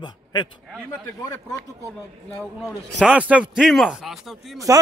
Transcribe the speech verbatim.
Eto. Imate gore protokol na, na unavlju... Sastav tima! Sastav tima?